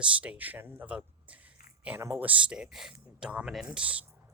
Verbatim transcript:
manifestation of a animalistic, dominant